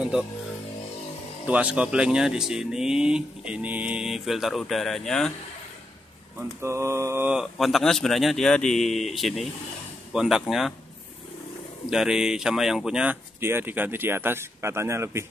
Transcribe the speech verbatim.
Untuk tuas koplingnya di sini, ini filter udaranya. Untuk kontaknya sebenarnya dia di sini, kontaknya dari sama yang punya dia diganti di atas, katanya lebih